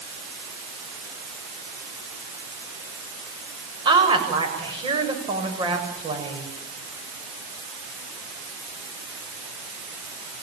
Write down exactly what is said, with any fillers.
I'd like to hear the phonograph play.